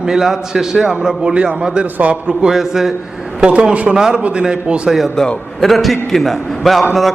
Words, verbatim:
মিলাদ শেষে আমরা বলি আমাদের সওয়াবটুকু হয়েছে প্রথম সোনার মদিনায় পৌঁছাইয়া দাও, এটা ঠিক কিনা ভাই? আপনারা